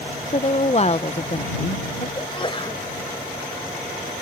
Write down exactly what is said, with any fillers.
So they were wild as a family.